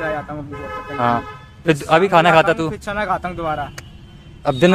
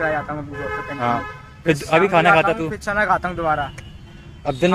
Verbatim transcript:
जाता हूँ। हाँ, फिर अभी खाना खाता तू? फिर खाना खाता हूँ दोबारा। अब दिन